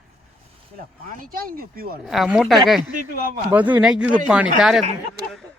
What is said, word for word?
આ મોટા કઈ બધું નાખી દીધું પાણી તારે